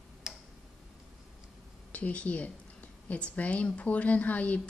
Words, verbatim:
to here. It's very important how you